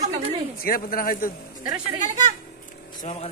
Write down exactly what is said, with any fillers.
Sige na, punta na kayo doon. Tara, Shari. Sumama ka na.